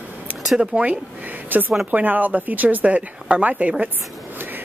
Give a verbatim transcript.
to the point. Just want to point out all the features that are my favorites.